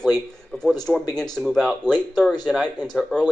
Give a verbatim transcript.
before the storm begins to move out late Thursday night into early